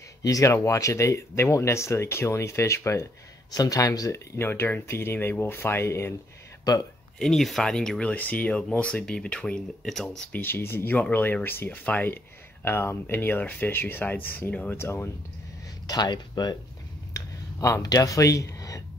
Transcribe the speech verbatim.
You just gotta watch it. They they won't necessarily kill any fish, but sometimes, you know, during feeding they will fight. And but any fighting you really see, it'll mostly be between its own species. You won't really ever see a fight um, any other fish besides, you know, its own type. But um, definitely